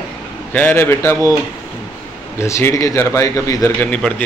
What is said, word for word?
खैर है बेटा, वो घसीट के चरपाई कभी इधर करनी पड़ती है